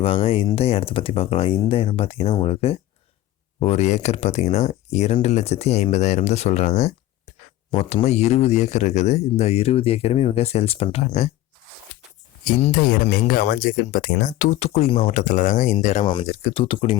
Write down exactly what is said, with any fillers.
வாங்க இந்த இடத்த பற்றி பார்க்கலாம். இந்த இடம் பார்த்திங்கன்னா உங்களுக்கு ஒரு ஏக்கர் பார்த்திங்கன்னா இரண்டு லட்சத்தி ஐம்பதாயிரம் தான் சொல்கிறாங்க. மொத்தமாக இருபது ஏக்கர் இருக்குது. இந்த இருபது ஏக்கருமே இவங்க சேல்ஸ் பண்ணுறாங்க. இந்த இடம் எங்கே அமைஞ்சிருக்குன்னு பார்த்தீங்கன்னா தூத்துக்குடி மாவட்டத்தில் தாங்க இந்த இடம் அமைஞ்சிருக்கு. தூத்துக்குடி